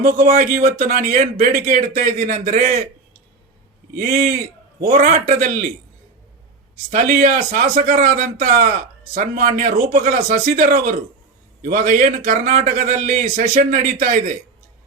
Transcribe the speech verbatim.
ಪ್ರಮುಖವಾಗಿ ಇವತ್ತು ನಾನು ಏನು ಬೇಡಿಕೆ ಇಡ್ತಾ ಇದ್ದೀನಿ ಅಂದರೆ, ಈ ಹೋರಾಟದಲ್ಲಿ ಸ್ಥಳೀಯ ಶಾಸಕರಾದಂಥ ಸನ್ಮಾನ್ಯ ರೂಪಕಲಾ ಶಶಿಧರ್ ಅವರು ಇವಾಗ ಏನು ಕರ್ನಾಟಕದಲ್ಲಿ ಸೆಷನ್ ನಡೀತಾ ಇದೆ,